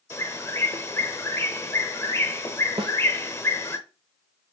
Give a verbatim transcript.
(no speech)